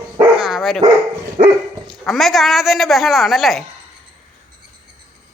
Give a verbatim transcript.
ആ വരും. അമ്മയെ കാണാത്തതിൻ്റെ ബഹളമാണല്ലേ?